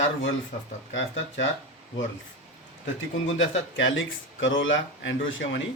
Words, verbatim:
चार वर्ल्स असतात. काय असतात? चार वर्ल्स. तर ती कोणकोणती असतात? कॅलिक्स, करोला, अँड्रोशियम आणि